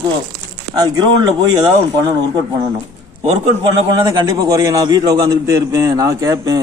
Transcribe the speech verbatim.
So அது கிரவுண்டில் போய் ஏதாவது ஒன்று பண்ணணும், ஒர்க் அவுட் பண்ணணும். ஒர்க் அவுட் பண்ண பண்ணாதான் கண்டிப்பாக குறையும். நான் வீட்டில் உட்காந்துக்கிட்டே இருப்பேன், நான் கேட்பேன்.